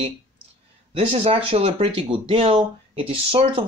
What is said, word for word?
This is actually a pretty good deal. It is sort of